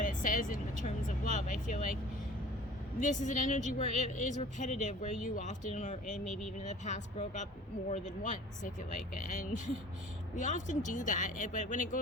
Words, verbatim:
it says in the terms of love. I feel like this is an energy where it is repetitive, where you often, or and maybe even in the past, broke up more than once, I feel like. And we often do that, but when it goes